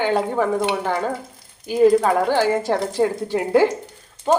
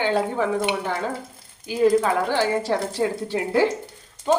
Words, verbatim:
ഇളകി വന്നതുകൊണ്ടാണ് ഈ ഒരു കളറ്. അത് ഞാൻ ചതച്ചെടുത്തിട്ടുണ്ട്. അപ്പോൾ